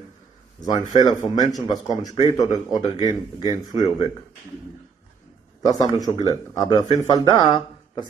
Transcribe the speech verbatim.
sein Fehler von Menschen, was kommen später oder, oder gehen, gehen früher weg. Das haben wir schon gelernt. Aber auf jeden Fall da, das